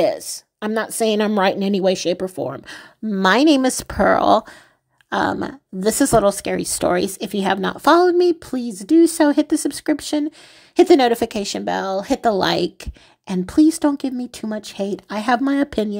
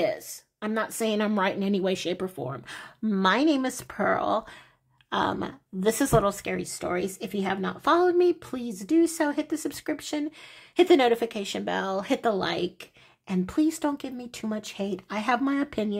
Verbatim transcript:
is. I'm not saying I'm right in any way, shape, or form. My name is Pearl. Um, this is Little Scary Stories. If you have not followed me, please do so. Hit the subscription, hit the notification bell, hit the like, and please don't give me too much hate. I have my opinion.